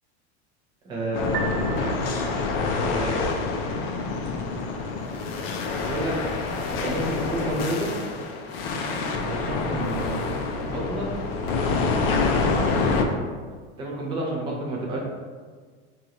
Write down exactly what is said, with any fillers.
آه، هي عين مكشوفة بيضة، لكن بطنك، ده ممكن بيضة عشان بطنك ما تبقاش